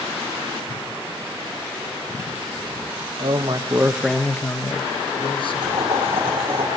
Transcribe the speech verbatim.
Oh, my poor friend, Conrad. Yes.